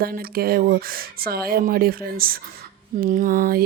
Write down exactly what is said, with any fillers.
ಅನುದಾನಕ್ಕೆ ಸಹಾಯ ಮಾಡಿ ಫ್ರೆಂಡ್ಸ್.